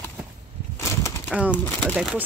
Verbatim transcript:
Um, they